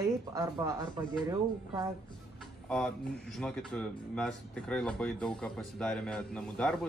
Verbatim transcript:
Taip, arba, arba geriau, ką... A, žinokit, mes tikrai labai daug ką pasidarėme namų darbus.